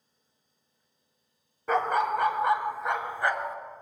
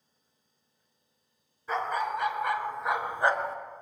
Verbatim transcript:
(no speech)